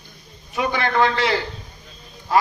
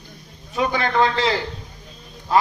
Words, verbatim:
చూపినటువంటి